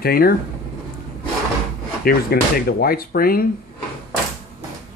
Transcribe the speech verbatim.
container. Here we're going to take the white spring